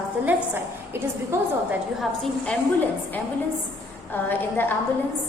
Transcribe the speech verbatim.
the left side. It is because of that you have seen ambulance ambulance uh, in the ambulance